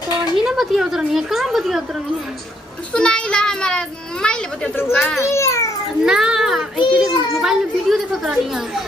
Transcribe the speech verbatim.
तो ये ना बतिया उतर नहीं है, कहाँ बतिया उतर नहीं है? सुनाई ला हमारा माइल बतिया उतर का ना, एक्चुअली मोबाइल में वीडियो देखो उतर नहीं है।